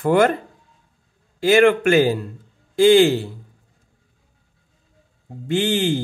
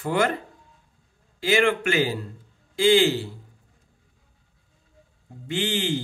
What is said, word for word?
For aeroplane. A. B.